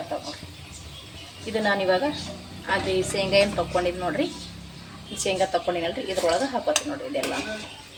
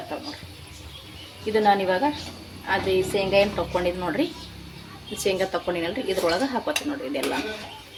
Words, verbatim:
ಇದು ನಾನು ಇವಾಗ ಅದು ಶೇಂಗಾ ಏನು ತೊಗೊಂಡಿದ್ದು ನೋಡಿರಿ, ಶೇಂಗಾ ತೊಗೊಂಡಿನಲ್ರಿ ಇದ್ರೊಳಗೆ ಹಾಕೋತೀನಿ ನೋಡಿರಿ ಇದೆಲ್ಲ.